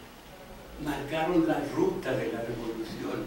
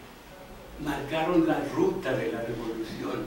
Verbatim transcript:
marcaron la ruta de la revolución.